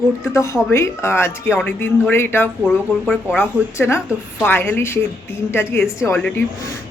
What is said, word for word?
করতে তো হবেই। আজকে অনেক দিন ধরে এটা করবো করবো করে করা হচ্ছে না, তো ফাইনালি সেই দিনটা আজকে এসছে। অলরেডি